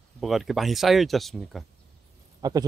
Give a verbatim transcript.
뭐가 이렇게 많이 쌓여 있지 않습니까? 아까 저